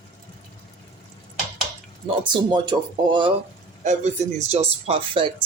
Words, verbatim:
Not too much of oil. Everything is just perfect.